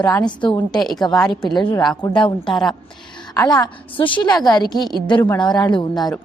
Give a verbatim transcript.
రాణిస్తూ ఉంటే ఇక వారి పిల్లలు రాకుండా ఉంటారా? అలా సుశీల గారికి ఇద్దరు మనవరాళ్ళు ఉన్నారు.